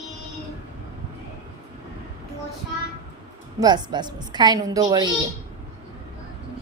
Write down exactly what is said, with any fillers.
બસ બસ બસ ખાઈને ઊંધો વળી ગયો.